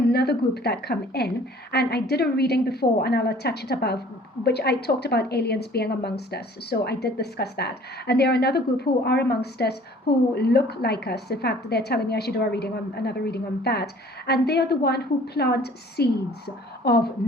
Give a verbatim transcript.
another group that come in, and I did a reading before, and I'll attach it above, which I talked about aliens being amongst us, so I did discuss that. And there are another group who are amongst us who look like us. In fact, they're telling me I should do a reading on another reading on that, and they are the one who plant seeds of